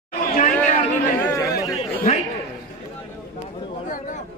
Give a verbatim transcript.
जाएंगे आर्मी में, राइट।